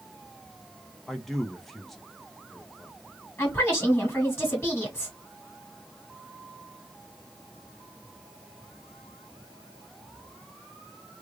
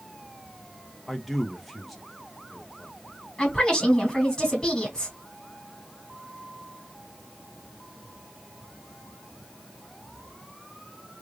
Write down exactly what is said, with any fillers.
I do refuse it. I'm punishing him for his disobedience.